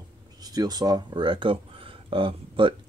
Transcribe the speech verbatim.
steel saw or Echo, uh, but